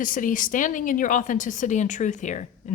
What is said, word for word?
Standing in your authenticity and truth here.